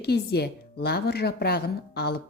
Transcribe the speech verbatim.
кезде лавр жапырағын алып